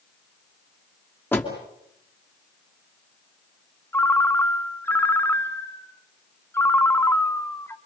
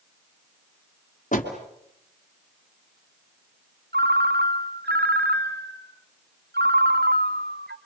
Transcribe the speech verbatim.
(no speech)